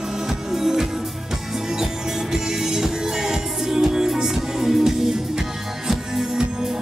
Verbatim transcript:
(no speech)